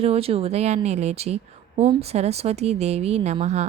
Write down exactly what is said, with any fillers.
రోజు ఉదయాన్నే లేచి ఓం సరస్వతీ దేవి నమః